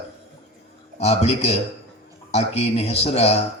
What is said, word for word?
ಆ ಬಳಿಕ ಆಕಿ ಹೆಸರ